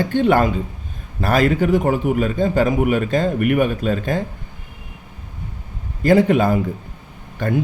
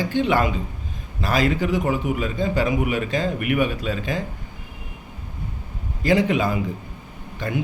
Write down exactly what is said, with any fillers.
எனக்கு லாங்கு. நான் இருக்கிறது கொளத்தூரில் இருக்கேன், பெரம்பூரில் இருக்கேன், வில்லிவாக்கத்தில் இருக்கேன். எனக்கு லாங்கு. கண்